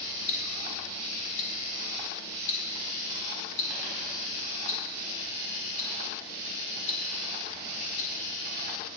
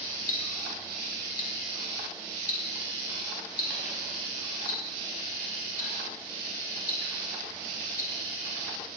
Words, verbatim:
(no speech)